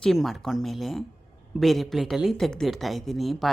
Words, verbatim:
ಚಿಮ್ ಮಾಡ್ಕೊಂಡ್ಮೇಲೆ ಬೇರೆ ಪ್ಲೇಟಲ್ಲಿ ತೆಗೆದಿಡ್ತಾ ಇದ್ದೀನಿ.